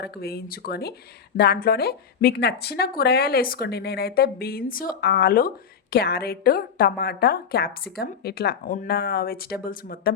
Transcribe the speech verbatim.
వరకు వేయించుకొని దాంట్లోనే మీకు నచ్చిన కూరగాయలు వేసుకోండి. నేనైతే బీన్స్, ఆలు, క్యారెట్, టమాటా, క్యాప్సికమ్ ఇట్లా ఉన్న వెజిటబుల్స్ మొత్తం